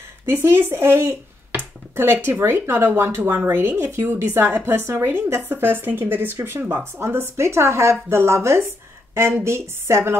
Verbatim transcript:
This is a collective read, not a one-to-one reading. If you desire a personal reading, that's the first link in the description box. On the split, I have the Lovers and the Seven